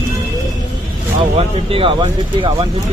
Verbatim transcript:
one fifty का one fifty का one fifty